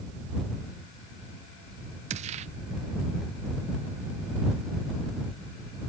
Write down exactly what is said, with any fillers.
(no speech)